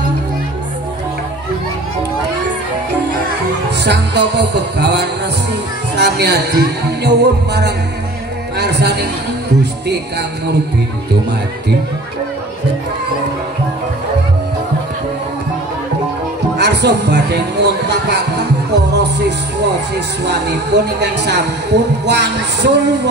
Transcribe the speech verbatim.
Sang Topo Begawan Resi sami aji nyuwun marang marsaning Gusti Kang Nurbindo dumadi arsa badhe ngontapaken para siswa-siswanipun ingkang sampun wangsul